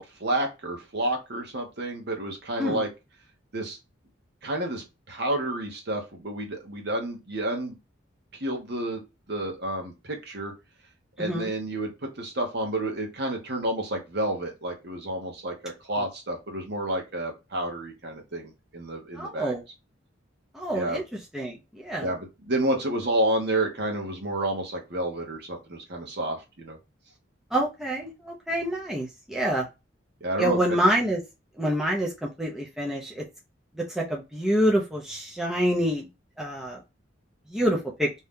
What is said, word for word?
flack or flock or something, but it was kind of Hmm. like this kind of this powdery stuff. But we we done you unpeeled the the um, picture, and Mm-hmm. then you would put this stuff on, but it, it kind of turned almost like velvet, like it was almost like a cloth stuff, but it was more like a powdery kind of thing in the in the Oh. bags. Oh, Yeah, interesting. Yeah. yeah. But then once it was all on there, it kind of was more almost like velvet or something. It was kind of soft, you know. Okay. Okay. Nice. Yeah. Yeah, I don't Yeah. know if When it. mine is when mine is completely finished, it's looks like a beautiful, shiny, uh, beautiful picture.